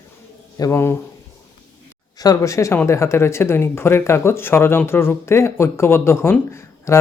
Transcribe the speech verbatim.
এবং সর্বশেষ আমাদের হাতে রয়েছে দৈনিক ভোরের কাগজ, ষড়যন্ত্র রুখতে ঐক্যবদ্ধ হন।